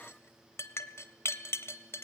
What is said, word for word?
(no speech)